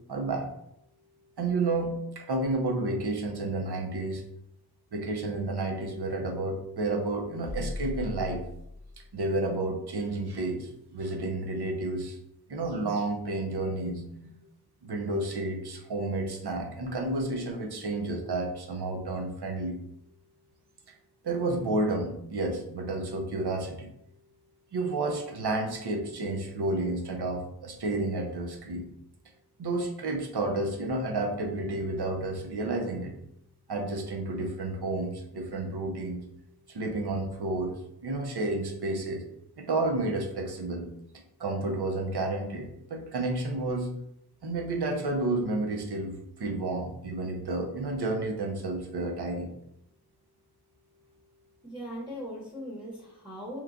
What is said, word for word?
are back. And you know, talking about vacations in the nineties, vacation in the nineties were at about were about you know escaping life. They were about changing pace, visiting relatives, you know, long train journeys, window seats, homemade snack, and conversation with strangers that somehow turned friendly. There was boredom, yes, but also curiosity. You watched landscapes change slowly instead of staring at the screen. Those trips taught us, you know, adaptability without us realizing it, adjusting to different homes, different routines, sleeping on floors, you know, sharing spaces. It all made us flexible. Comfort wasn't guaranteed, but connection was, and maybe that's why those memories still feel warm, even if the, you know, journeys themselves were tiring. Yeah, and I also miss how